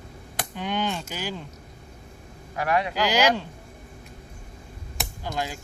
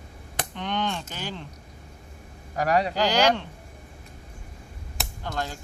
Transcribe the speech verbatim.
อืมกินอะไรจะกินอะไร